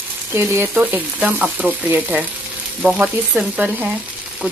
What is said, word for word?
के लिए तो एकदम अप्रोप्रिएट है। बहुत ही सिंपल है,